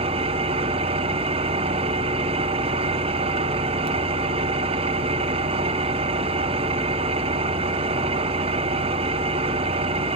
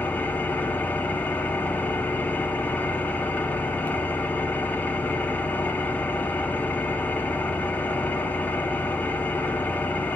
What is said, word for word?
(no speech)